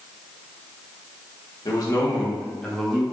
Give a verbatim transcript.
There was no moon, and the loop